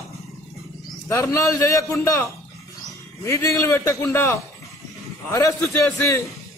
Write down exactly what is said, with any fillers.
ధర్నాలు చేయకుండా మీటింగులు పెట్టకుండా అరెస్టు చేసి